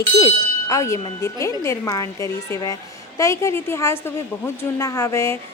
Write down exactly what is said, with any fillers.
देखिए और ये मंदिर के निर्माण करी से वह त एकर इतिहास तो वे बहुत जुन्ना हवे।